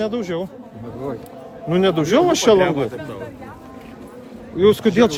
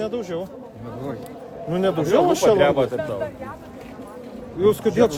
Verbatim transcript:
Не дожив. Ну не дожив, а ще ламбо. І ускудів